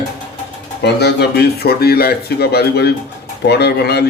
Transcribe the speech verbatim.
पंद्रह से बीस छोटी इलायची का बारीक बारीक पाउडर बना लिया।